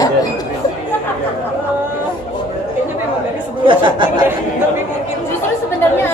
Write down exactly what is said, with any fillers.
Kayaknya memang dari sebelumnya. Tapi mungkin justru sebenarnya